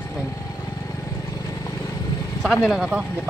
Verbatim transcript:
sa kanila na to, hindi pa.